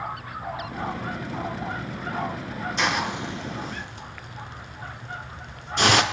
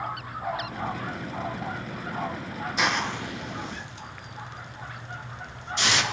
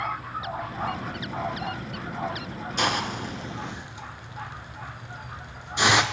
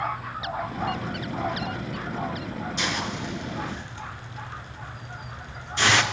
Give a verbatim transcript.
(no speech)